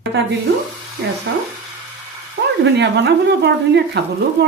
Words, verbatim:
এটা দিলোঁ গেছত বৰ ধুনীয়া, বনাবলৈ বৰ ধুনীয়া, খাবলৈও বৰ